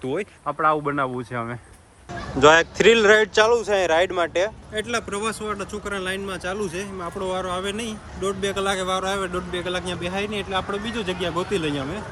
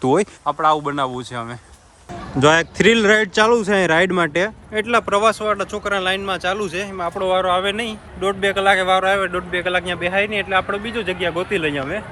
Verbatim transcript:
વસ્તુ હોય આપણે આવું બનાવવું છે અમે જો એક થ્રિલ રાઈડ ચાલુ છે રાઈડ માટે એટલા પ્રવાસવાળા છોકરા લાઈનમાં ચાલુ છે એમાં આપણો વારો આવે નહીં દોઢ બે કલાકે વારો આવે દોઢ બે કલાક ત્યાં બેહાય નહીં એટલે આપણે બીજો જગ્યા ગોતી લઈએ અમે